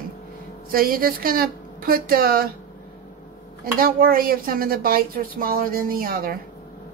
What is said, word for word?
So you're just going to put the, and don't worry if some of the bites are smaller than the other.